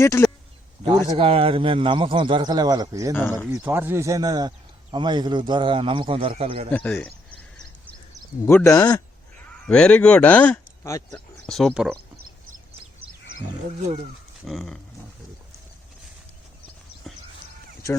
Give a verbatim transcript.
చెట్లు మీద నమ్మకం దొరకలే వాళ్ళకు. ఏంటో మరి ఈ తోట చూసైనా అమ్మాయికులు దొరక నమ్మకం దొరకాలి కదా. Good, very good, super. చూడు